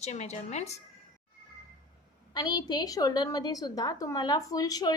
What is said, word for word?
चे मेजरमेंट्स. आणि इथे शोल्डरमध्ये सुद्धा तुम्हाला फुल शोल्डर